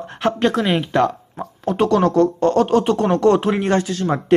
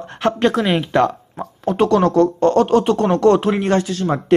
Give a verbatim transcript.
はっぴゃくねん生きた男の子、男の子を取り逃がしてしまって、